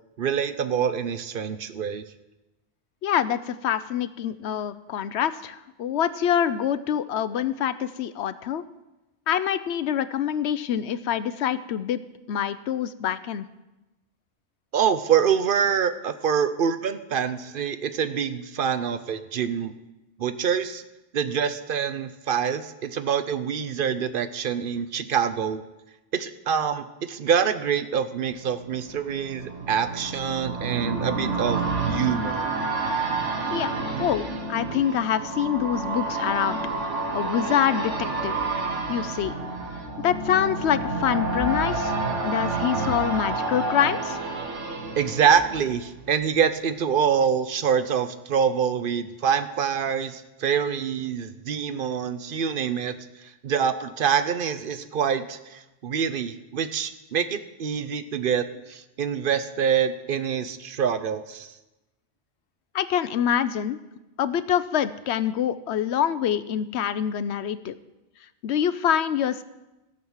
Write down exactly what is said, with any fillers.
relatable in a strange way. Yeah, that's a fascinating uh, contrast. What's your go to urban fantasy author? I might need a recommendation if I decide to dip my toes back in. Oh, for over uh, for urban fantasy, it's a big fan of uh, Jim Butcher's The Dresden Files. It's about a wizard detection in Chicago. It's um it's got a great of mix of mysteries, action, and a bit of humor. Yeah, oh, I think I have seen those books around. A wizard detective, you say. That sounds like a fun premise. Does he solve magical crimes? Exactly, and he gets into all sorts of trouble with vampires, fairies, demons, you name it. The protagonist is quite witty, which make it easy to get invested in his struggles. I can imagine a bit of it can go a long way in carrying a narrative. Do you find yourself